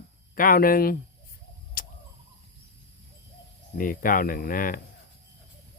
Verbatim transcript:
เก้าหนึ่งนี่เก้าหนึ่งนะ